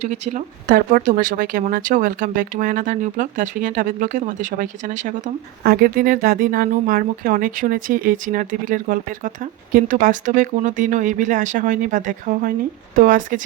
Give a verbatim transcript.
ছিল। তারপর তোমরা সবাই কেমন আছো? Welcome back to my another new blog, Tasfiq and Abid ব্লগে তোমাদের সবাইকে জানাই স্বাগতম। আগের দিনের দাদি নানু মার মুখে অনেক শুনেছি এই চিনারদি বিলের গল্পের কথা, কিন্তু বাস্তবে কোনো দিনও এই বিলে আসা হয়নি বা দেখাও হয়নি। তো আজকে